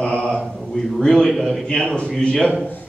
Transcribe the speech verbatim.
Uh, we really, uh, again, refuse you.